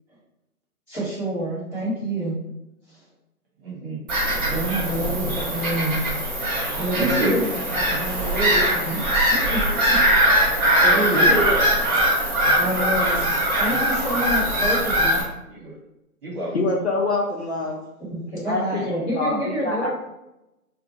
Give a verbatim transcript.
For sure. Thank you. Mhm. Yeah, I love it. Um, I know the children are out behind everything. So we get it. I love it. Thank you so much, both of you. You're, you're You welcome. are so welcome, love. Okay, bye I bye. appreciate Give your y'all. give We your got. daughter